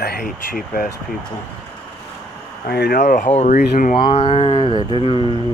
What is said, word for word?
I hate cheap ass people. I know the whole reason why they didn't